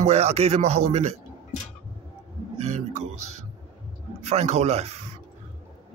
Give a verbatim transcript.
Where I gave him a home, innit? There he goes. Franco life.